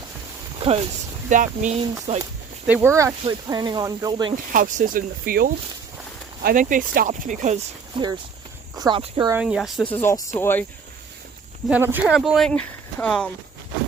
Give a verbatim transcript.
because that means, like, they were actually planning on building houses in the field. I think they stopped because there's crops growing. Yes, this is all soy that I'm trampling. Um,